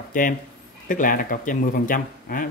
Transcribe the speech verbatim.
cho em, tức là đặt cọc cho em mười phần trăm.